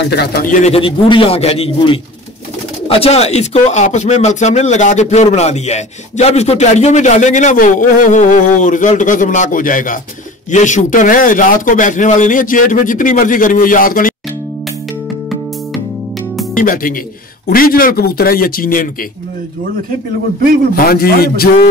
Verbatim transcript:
दिखाता हूँ। ये देखिए जी गूढ़ी आंख है जी, गूढ़ी। अच्छा, इसको आपस में मलिक साहब ने लगा के प्योर बना दिया है। जब इसको टैडियों में डालेंगे ना वो ओहो हो हो हो रिजल्ट खतरनाक हो जाएगा। ये शूटर है, रात को बैठने वाले नहीं है। चेट में जितनी मर्जी गर्मी हो रात को नहीं बैठेंगे। ओरिजिनल कबूतर है ये, चीने उनके बिल्कुल बिल्कुल। हाँ जी, जो